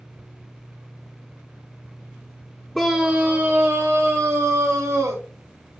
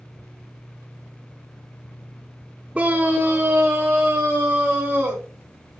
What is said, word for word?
Boom!